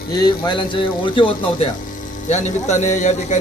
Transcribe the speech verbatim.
ही महिलांच्या ओळखी होत नव्हत्या. या निमित्ताने या ठिकाणी